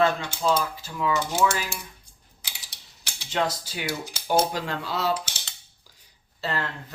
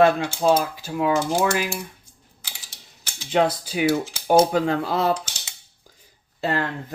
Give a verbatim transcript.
eleven o'clock tomorrow morning just to open them up and